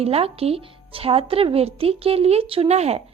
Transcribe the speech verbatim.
महिला की छात्रवृत्ति के लिए चुना है।